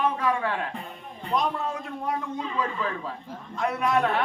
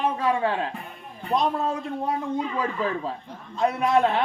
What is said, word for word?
வேற கோமனாவதுன்னு ஓடணும் ஊருக்கு ஓடி போயிடுவேன். அதனால